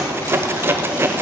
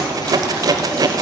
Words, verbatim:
(no speech)